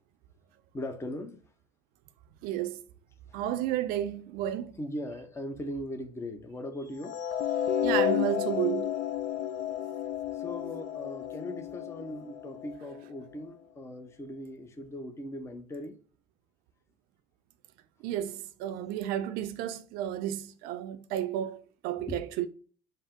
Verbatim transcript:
Good afternoon. Yes. How's your day going? Yeah, I'm feeling very great. What about you? Yeah, I'm also good. So, uh, can we discuss on topic of voting? Or should we should the voting be mandatory? Yes, uh, we have to discuss uh, this uh, type of topic actually.